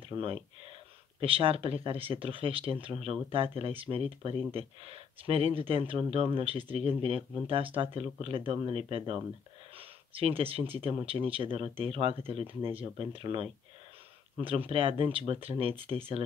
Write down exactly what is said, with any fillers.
pentru noi. Pe șarpele care se trufește într-un răutate l-ai smerit, Părinte, smerindu-te într-un Domnul și strigând binecuvântați toate lucrurile Domnului pe Domnul. Sfinte, Sfințite Mucenice Dorotei, roagă-te lui Dumnezeu pentru noi. Într-un prea adânci bătrâneți te-ai